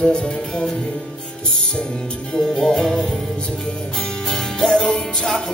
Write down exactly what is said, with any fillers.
Never wanted to sing to your waters again. That old taco